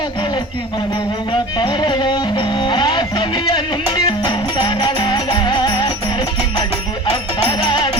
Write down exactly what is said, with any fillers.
నుండి